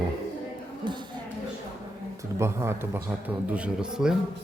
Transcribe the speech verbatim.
Тут багато-багато дуже рослин.